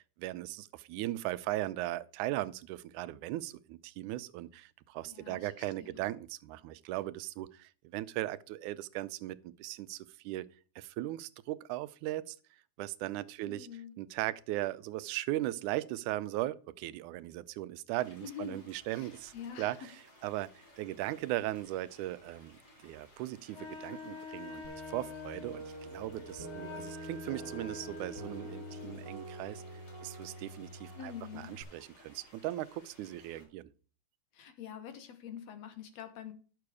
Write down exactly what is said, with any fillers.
werden es auf jeden Fall feiern, da teilhaben zu dürfen, gerade wenn es so intim ist und du brauchst dir Ja, da ich gar keine verstehe. Gedanken zu machen. Weil ich glaube, dass du eventuell aktuell das Ganze mit ein bisschen zu viel Erfüllungsdruck auflädst, was dann natürlich Mhm. ein Tag, der so was Schönes, Leichtes haben soll, okay, die Organisation ist da, die muss man irgendwie stemmen, das ist Ja. klar, aber der Gedanke daran sollte, ähm, dir positive Gedanken bringen und Vorfreude, und ich glaube, dass du, also, es klingt für mich zumindest so bei so einem intimen, engen Kreis, dass du es definitiv einfach mal Mhm. ansprechen könntest und dann mal guckst, wie sie reagieren. Ja, werde ich auf jeden Fall machen. Ich glaube, beim